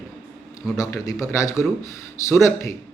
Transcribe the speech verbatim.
હું ડૉક્ટર દીપક રાજગુરુ, સુરતથી